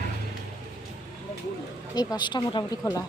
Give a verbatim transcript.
এই পাশটা মোটামুটি খোলা।